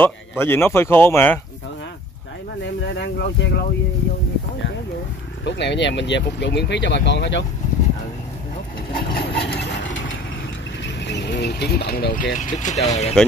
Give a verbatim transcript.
Bởi vì nó phơi khô mà. Thường hả? Đấy mấy anh em đang lôi xe lôi vô tối dạ. Kéo vô. Thuốc này ở nhà mình về phục vụ miễn phí cho bà con hả chú? Ừ, cái hút thì cái kiến bọng đồ kia, đứt cái trời rồi.